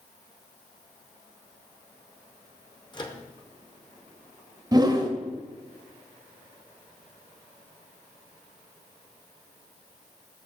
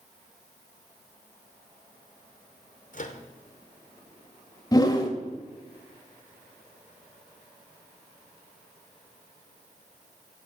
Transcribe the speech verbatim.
(no speech)